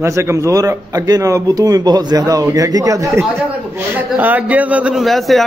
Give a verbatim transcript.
वैसे कमजोर अगे ना अबू तू भी बहुत ज्यादा हो गया कि क्या आगे तो तेन वैसे